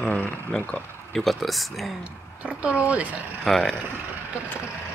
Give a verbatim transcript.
うん、なんか良かったですね。うん、トロトロでしたね。はい。